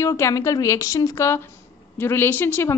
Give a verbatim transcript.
और chemical reactions का जो रिलेशनशिप हम